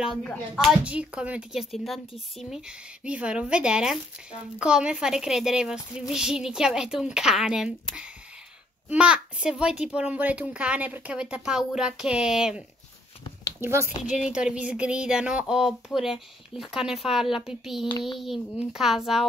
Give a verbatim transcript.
vlog. Oggi, come avete chiesto in tantissimi, vi farò vedere come fare credere ai vostri vicini che avete un cane. Ma se voi tipo non volete un cane perché avete paura che i vostri genitori vi sgridano, oppure il cane fa la pipì in casa